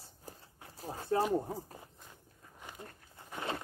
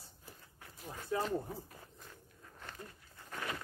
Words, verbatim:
Ah, c'est à moi. Hein.